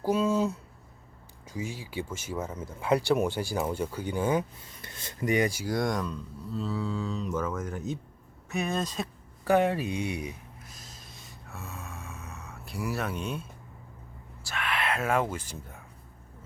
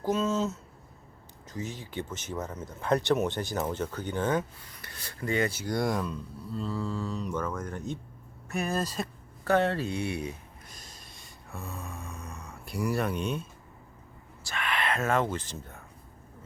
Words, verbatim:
조금 주의 깊게 보시기 바랍니다. 팔 점 오 센티미터 나오죠, 크기는. 근데 얘가 지금 음 뭐라고 해야 되나, 잎의 색깔이 어, 굉장히 잘 나오고 있습니다.